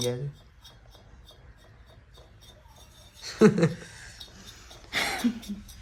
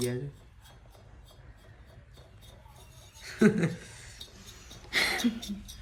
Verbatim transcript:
યાદ